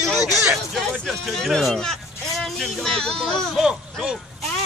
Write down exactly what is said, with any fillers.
Yeah. Yeah. Yeah.